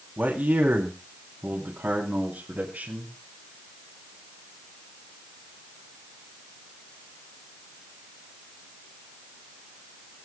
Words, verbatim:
What year hold the Cardinals prediction?